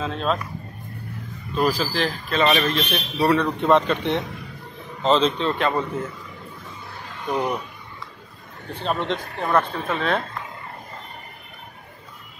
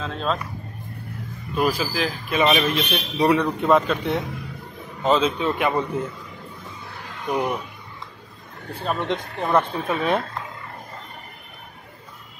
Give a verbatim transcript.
आने के बाद तो चलते हैं केला वाले भैया से, दो मिनट रुक के बात करते हैं और देखते हो क्या बोलते हैं। तो जैसे कि आप लोग देख सकते हैं हम रास्ते में चल रहे हैं